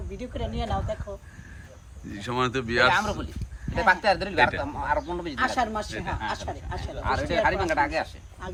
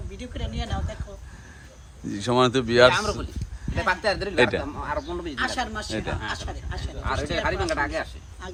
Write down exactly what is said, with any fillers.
video করে নিয়ে নাও দেখো সম্মানিত বিয়ার আমরা বলি এটা পাকতে আর ধরে আষাঢ় মাসে আষাঢ়ে আষাঢ়ে আর এটা হাড়ি ভাঙাটা আগে আসে